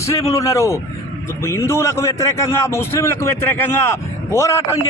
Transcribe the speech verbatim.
ముస్లింలు ఉన్నారు. హిందువులకు వ్యతిరేకంగా ముస్లింలకు వ్యతిరేకంగా పోరాటం